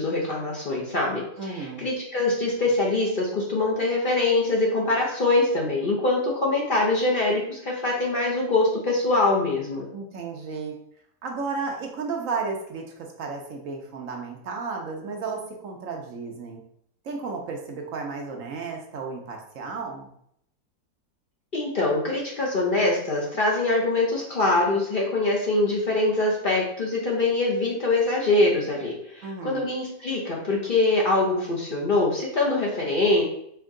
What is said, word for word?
ou reclamações, sabe? Hum. Críticas de especialistas costumam ter referências e comparações também, enquanto comentários genéricos refletem mais o gosto pessoal mesmo. Entendi. Agora, e quando várias críticas parecem bem fundamentadas, mas elas se contradizem? Tem como perceber qual é mais honesta ou imparcial? Então, críticas honestas trazem argumentos claros, reconhecem diferentes aspectos e também evitam exageros ali. Quando Uhum. alguém explica por que algo funcionou, citando referências,